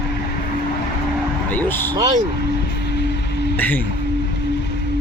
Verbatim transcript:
Ayos. Fine.